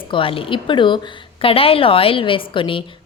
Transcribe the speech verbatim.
వేసుకోవాలి. ఇప్పుడు కడాయిలో ఆయిల్ వేసుకొని